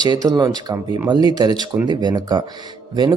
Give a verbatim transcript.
చేతుల్లోంచి కంపి మళ్ళీ తెరుచుకుంది వెనుక. వెనుక